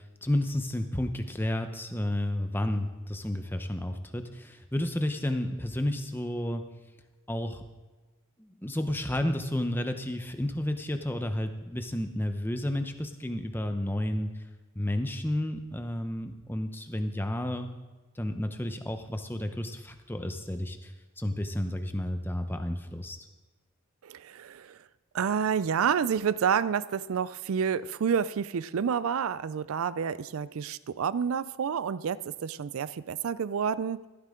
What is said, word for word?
zumindest den Punkt geklärt, äh, wann das ungefähr schon auftritt. Würdest du dich denn persönlich so auch so beschreiben, dass du ein relativ introvertierter oder halt ein bisschen nervöser Mensch bist gegenüber neuen Menschen? Ähm, und wenn ja, dann natürlich auch, was so der größte Faktor ist, der dich so ein bisschen, sag ich mal, da beeinflusst. Äh, ja, also ich würde sagen, dass das noch viel früher viel, viel schlimmer war. Also da wäre ich ja gestorben davor und jetzt ist es schon sehr viel besser geworden.